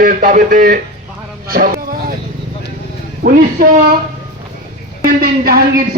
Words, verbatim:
দাবিতে উনিশশো দিন জাহাঙ্গীর